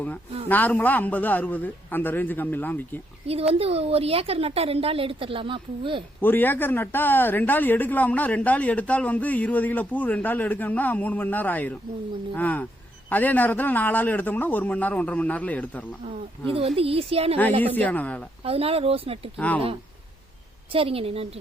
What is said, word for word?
நார்மலா ஐம்பது அறுபது அந்த ரேஞ்சு கம்மி எல்லாம் விற்கும். இது வந்து ஒரு ஏக்கர் நட்டா ரெண்டு ஆள் எடுத்துடலாமா பூவு? ஒரு ஏக்கர் நட்டா ரெண்டு ஆள் எடுக்கலாம்னா ரெண்டு ஆள் எடுத்தால் வந்து இருபது கிலோ பூ ரெண்டு ஆள் எடுக்கணும்னா மூணு மணி நேரம் ஆயிரும். அதே நேரத்தில் நாலு ஆள் எடுத்தோம்னா ஒரு மணி நேரம் ஒன்றரை மணி நேரத்துல எடுத்துடலாம். இது வந்து ஈஸியான ஈஸியான வேலை. அதனால ரோஸ் நட்டு. சரிங்க, நன்றி.